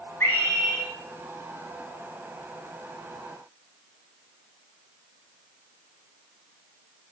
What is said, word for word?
(no speech)